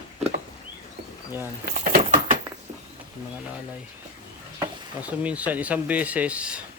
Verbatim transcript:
Yan. Mga lalay. So minsan isang beses